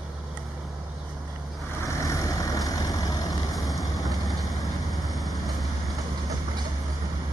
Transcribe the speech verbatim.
(no speech)